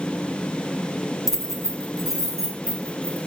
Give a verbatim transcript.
(no speech)